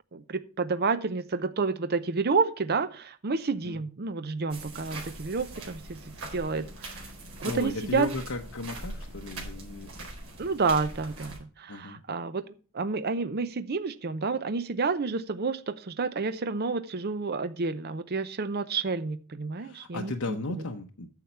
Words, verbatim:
Преподавательница готовит вот эти веревки, да, мы Мгм. сидим, ну вот ждем, пока она вот эти веревки там все с сделает. Вот Ну, они это сидят. йога как гамака, что ли, или? Ну да, да-да-да. Ага. А, вот, а мы они мы сидим, ждем, да, вот они сидят между собой, что-то обсуждают, а я всё равно вот сижу отдельно. Вот я всё равно отшельник, понимаешь? Я А не ты давно смогу. там? М